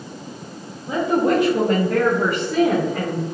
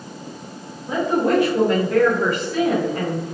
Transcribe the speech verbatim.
let the witch woman bear her sin and